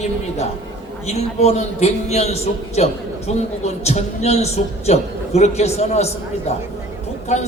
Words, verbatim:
입니다. 일본은 백년 숙적, 중국은 천년 숙적 그렇게 써놨습니다. 북한